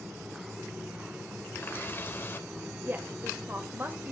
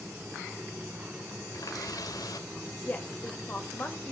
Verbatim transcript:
Yes, it's possible.